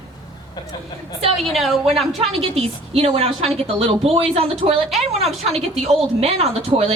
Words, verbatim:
So, you know, when I'm trying to get these, you know, when I was trying to get the little boys on the toilet, and when I was trying to get the old men on the toilet,